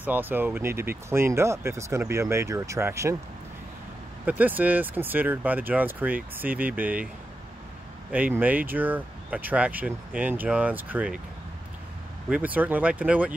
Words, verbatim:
This also would need to be cleaned up if it's going to be a major attraction. But this is considered by the Johns Creek C V B a major attraction in Johns Creek. We would certainly like to know what you